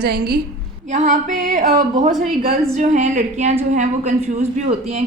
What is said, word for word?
जाएंगी। यहाँ पे बहुत सारी गर्ल्स जो हैं, लड़कियाँ जो हैं वो कंफ्यूज भी होती हैं